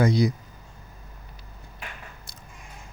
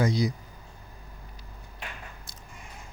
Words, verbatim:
चाहिए।